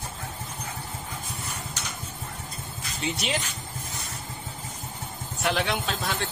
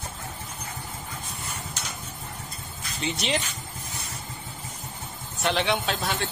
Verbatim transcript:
Legit. Sa halagang five hundred